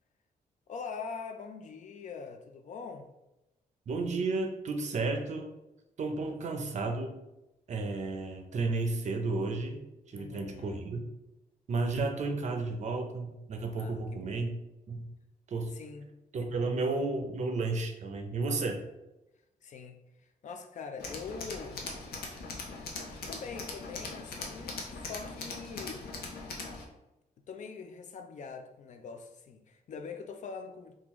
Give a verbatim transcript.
Olá, bom dia, tudo bom? Bom dia, tudo certo? Tô um pouco cansado. É, treinei cedo hoje, tive treino de corrida, Uhum. mas já tô em casa de volta. Daqui a pouco eu Ah, vou que bom. comer. Tô, Sim, tô pelo meu, meu lanche também. E você? sim. Nossa, cara, eu tô bem, tô bem, assim, só que eu tô meio ressabiado com o negócio, assim. Ainda bem que eu tô falando